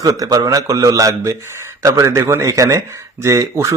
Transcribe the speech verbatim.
করতে পারবে না, করলেও লাগবে। তারপরে দেখুন এখানে যে ওষুধ